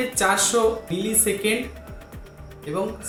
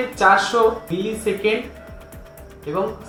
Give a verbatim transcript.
চারশো মিলি সেকেন্ড এবং